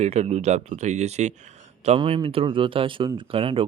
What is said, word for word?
Litre દૂધ આપતું થઈ જશે. તમે મિત્રો જોતા હશો ઘણા